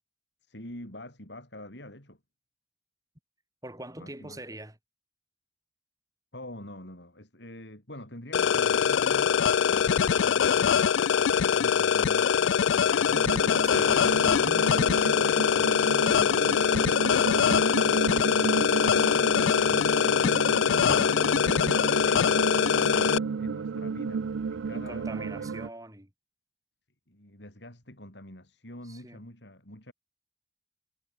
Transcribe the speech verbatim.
Sí, vas y vas cada día, de hecho. ¿Por cuánto Vas y tiempo vas. sería? Oh, no, no, no. Es- eh, bueno, tendrías que ir eh, siempre en un horario específico Sí. y obviamente eh, tendrías que considerar todo lo que implica en nuestra vida, en Y cada, eh, contaminación y... y desgaste, contaminación, mucha, sí. mucha, mucha.